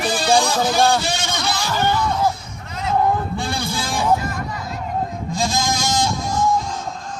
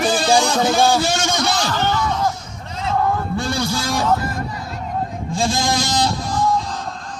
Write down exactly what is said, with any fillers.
तैयारी करेगा